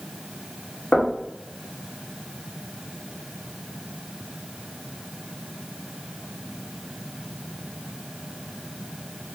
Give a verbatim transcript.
(no speech)